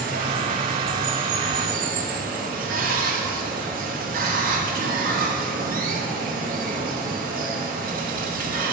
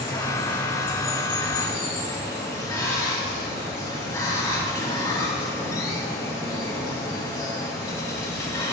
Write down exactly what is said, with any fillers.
(no speech)